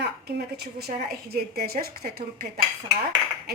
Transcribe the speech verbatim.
كما كتشوفوا شرائح ديال الدجاج قطعتهم قطع صغار.